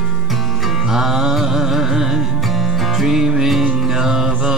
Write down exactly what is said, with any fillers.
I'm dreaming of a